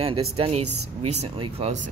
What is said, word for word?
And this Denny's recently closed.